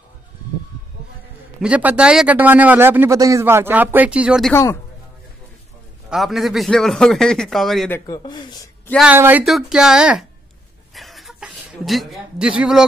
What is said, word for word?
मुझे पता है ये कटवाने वाला है अपनी पतंग इस बार। आपको एक चीज और दिखाऊं, आपने से पिछले व्लॉग में कवर, ये देखो क्या है भाई, तू क्या है जि, जिस भी व्लॉग